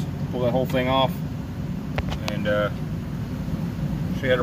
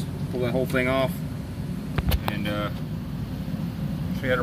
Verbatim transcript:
pull that whole thing off, and uh, show you how to